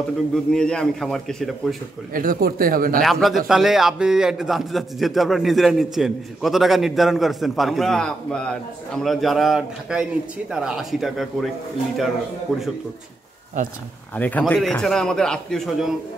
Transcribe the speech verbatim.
কতটুকু দুধ নিয়ে যায় আমি খামারকে সেটা পরিশোধ করি। এটা তো করতেই হবে না আপনাদের। তাহলে আপনি এটা জানতে চাচ্ছেন, যেহেতু আপনারা নিজেরাই নিচ্ছেন, কত টাকা নির্ধারণ করেছেন পার কেজি? আমরা যারা ঢাকায় নিচ্ছি তারা আশি টাকা করে লিটার পরিশোধ করছি। আচ্ছা, আর এখান থেকে এছাড়া আমাদের আত্মীয় স্বজন